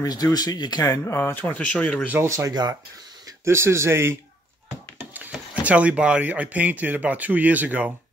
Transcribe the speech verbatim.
reduce it, you can. Uh, I just wanted to show you the results I got. This is a, a telly body I painted about two years ago.